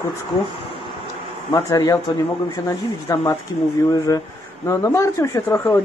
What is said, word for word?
Kucku materiał, to nie mogłem się nadziwić. Tam matki mówiły, że no, no martwią się trochę o